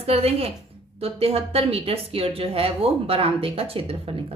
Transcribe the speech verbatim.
कर देंगे तो तिहत्तर मीटर स्क्वायर जो है वो बरामदे का क्षेत्रफल निकल